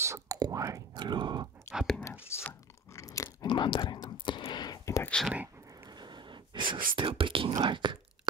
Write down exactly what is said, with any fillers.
Kwai Lu, happiness in Mandarin. And actually, this is still picking like